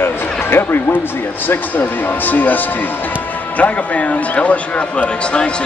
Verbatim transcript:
Every Wednesday at six thirty on C S T. Tiger fans, L S U Athletics thanks